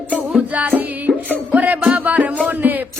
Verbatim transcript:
পূজারি ওরে বাবার মনে